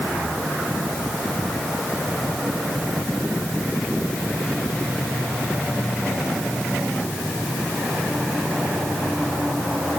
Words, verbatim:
(no speech)